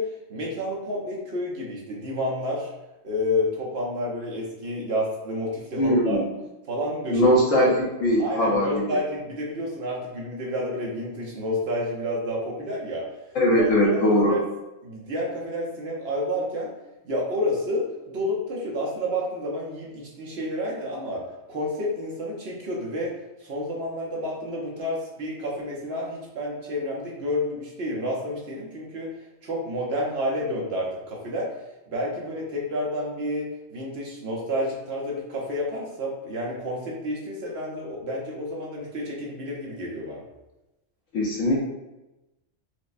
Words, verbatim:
Mekânı komple köy gibi işte divanlar, e, topanlar, böyle eski yastıklı motifli halılar Hmm, falan döşenmiş. nostaljik bir Aynen, hava gibi. nostaljik. Bir de biliyorsun artık günümüzde biraz da böyle vintage, nostalji biraz daha popüler ya. Evet Yani evet böyle kafeler, doğru. diğer kafeler sinem ağırlarken ya orası dolup taşıyordu. Aslında baktığın zaman yiyip içtiği şeyler aynı ama konsept insanı çekiyordu ve son zamanlarda baktığımda bu tarz bir kafe mesela hiç ben çevremde görmüş değilim, rastlamış değilim. Çünkü çok modern hale döndü artık kafeler. Belki böyle tekrardan bir vintage, nostaljik tarzda bir kafe yaparsa, yani konsept değiştirirse ben de, bence o zaman da müşteri çekebilir gibi geliyor bana. Kesinlikle